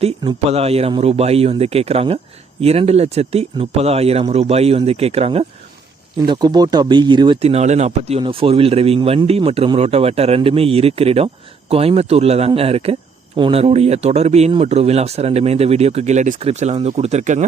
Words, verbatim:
லட்சத்தி முப்பதாயிரம் ரூபாய் வந்து கேட்குறாங்க. இரண்டு லட்சத்தி முப்பதாயிரம் ரூபாய் வந்து கேட்குறாங்க. இந்த குபோட்டா பி இருபத்தி நாலு நாற்பத்தி ஒன்று ஃபோர் வீல் டிரைவிங் வண்டி மற்றும் ரோட்டோவேட்டர் ரெண்டுமே இருக்கிற இடம் கோயம்புத்தூரில் தாங்க இருக்குது. ஓனருடைய தொடர்பு எண் மற்றும் விலாசம் ரெண்டுமே இந்த வீடியோக்கு கீழே டிஸ்கிரிப்ஷனில் வந்து கொடுத்துருக்கேங்க.